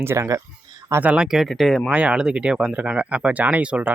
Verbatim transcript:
செஞ்சுறாங்க. அதெல்லாம் கேட்டுட்டு மாயா அழுதுகிட்டே உட்காந்துருக்காங்க. அப்போ ஜானகி சொல்கிறாங்க,